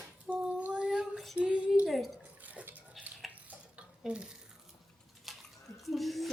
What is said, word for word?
Oh,